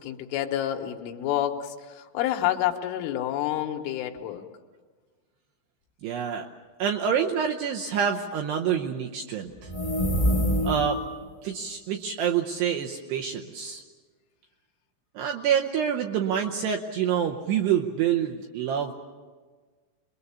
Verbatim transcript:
Cooking together, evening walks, or a hug after a long day at work. Yeah, and arranged marriages have another unique strength, uh, which which I would say is patience. Uh, they enter with the mindset, you know, we will build love